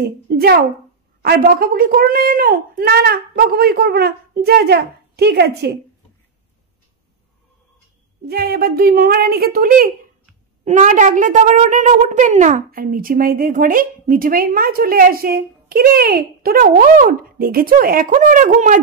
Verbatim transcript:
যাও, আর বকাবকি করো না যেন। না না বকাবকি করবো না, যা যা, ঠিক আছে যাই। এবার দুই মহারানীকে তুলি, না ডাকলে তো আবার ওনারা উঠবেন না। আর মিঠিমাইদের ঘরে মিঠিমাইয়ের মা চলে আসে। কিরে তোরা ওঠ, দেখেছো এখনো ওরা ঘুমাচ্ছে।